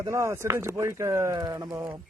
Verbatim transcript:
அதெல்லாம் செதிஞ்சு போய் நம்ம